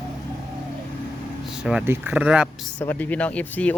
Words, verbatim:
สวัสดีครับสวัสดีพี่น้อง เอฟ ซี